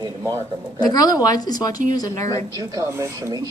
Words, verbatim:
To mark them, okay? The girl that watch is watching you is a nerd. Like two comments from each